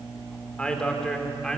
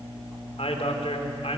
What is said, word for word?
Hi, doctor. I'm